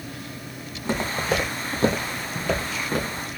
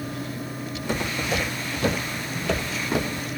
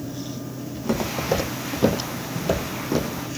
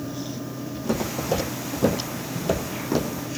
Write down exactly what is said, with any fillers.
(no speech)